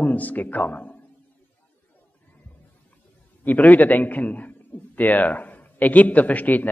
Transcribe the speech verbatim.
uns gekommen. Die Brüder denken, der Ägypter versteht